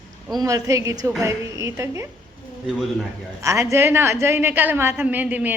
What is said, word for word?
ઉંમર થઈ ગઈ છુપાવી ઈ તો કે એ બધું નાખ્યા આ જઈને જઈને કાલે માથા મહેંદી